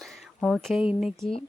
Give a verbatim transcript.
Okay. இன்னைக்கு